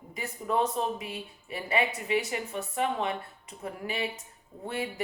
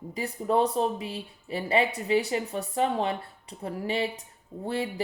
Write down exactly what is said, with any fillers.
This could also be an activation for someone to connect with the